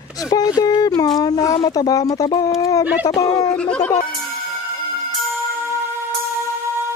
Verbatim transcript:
Spider-Man na mataba, mataba, mataba, mataba.